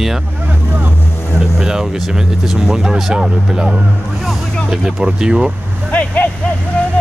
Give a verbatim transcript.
El pelado que se mete. Este es un buen cabeceador, el pelado. El Deportivo.